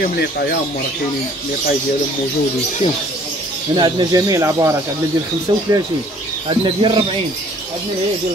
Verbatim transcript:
مليطه يا عمر كاينين ليطاي ديالهم موجودين. شوف هنا عندنا جميع العبارات، عندنا ديال خمسة وثلاثين، عندنا ديال أربعين، عندنا هي ديال